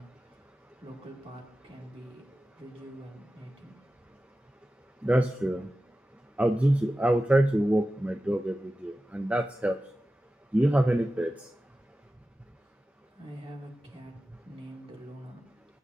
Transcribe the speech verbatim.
Local park can be rejuvenating. That's true. I'll do to I will try to walk my dog every day and that helps. Do you have any pets? I have a cat named Luna.